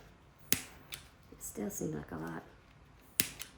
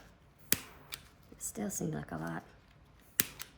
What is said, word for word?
It still seems like a lot.